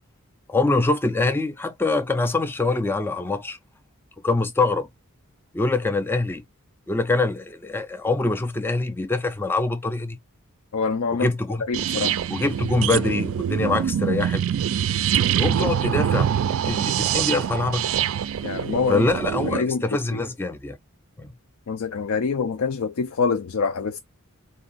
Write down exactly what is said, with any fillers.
عمري ما شفت الاهلي. حتى كان عصام الشوالي بيعلق على الماتش وكان مستغرب، يقول لك انا الاهلي، يقول لك انا ال- عمري ما شفت الاهلي بيدافع في ملعبه بالطريقه دي. هو الموضوع وجبت جون، غريب بصراحة. وجبت جون بدري والدنيا معاك استريحت، تقوم تقعد تدافع تسعين دقيقه في ملعبك. يعني الموضوع فلا لا، هو غريب. استفز الناس جامد يعني. المنظر كان غريب وما كانش لطيف خالص بصراحة. بس